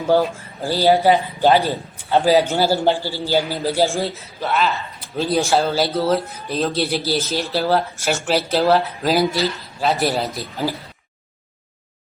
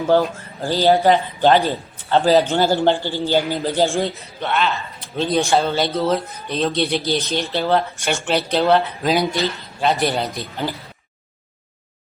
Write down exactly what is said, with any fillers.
ભાવ રહ્યા હતા. તો આજે આપણે આ જૂનાગઢ માર્કેટિંગ યાર્ડની બજાર જોઈ. તો આ વિડીયો સારો લાગ્યો હોય તો યોગ્ય જગ્યાએ શેર કરવા, સબસ્ક્રાઈબ કરવા વિનંતી. રાધે રાધે. અને